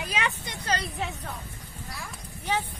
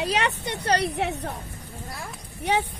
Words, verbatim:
Jeszcze coś ze zoo. Jeszcze